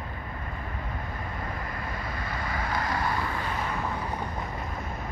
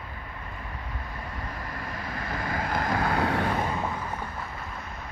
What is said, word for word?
(no speech)